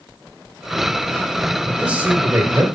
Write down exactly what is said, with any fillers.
This suit right here